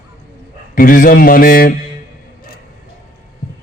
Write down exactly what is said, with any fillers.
tourism মানে